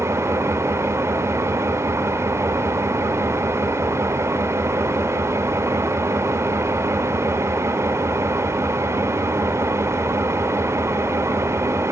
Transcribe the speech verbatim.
(no speech)